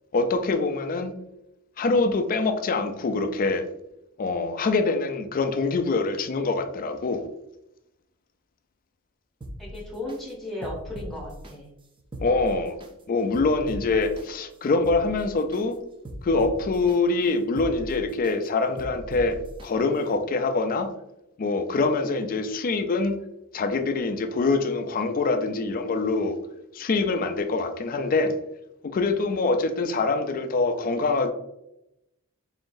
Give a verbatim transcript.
어떻게 보면은 하루도 빼먹지 않고 그렇게 어, 하게 되는 그런 동기부여를 주는 것 같더라고. 되게 좋은 취지의 어플인 것 같아. 어, 뭐 물론 이제 그런 걸 하면서도 그 어플이 물론 이제 이렇게 사람들한테 걸음을 걷게 하거나 뭐 그러면서 이제 수익은 자기들이 이제 보여주는 광고라든지 이런 걸로 수익을 만들 것 같긴 한데 그래도 뭐 어쨌든 사람들을 더 건강하게